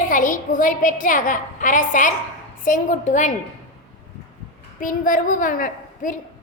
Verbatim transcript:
புகழ்பெற்ற அரசர் செங்குட்டுவன். பின்வருவன